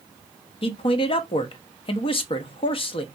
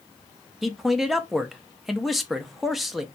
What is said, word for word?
He pointed upward and whispered hoarsely,